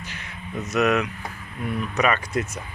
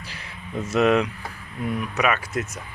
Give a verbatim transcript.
w praktyce.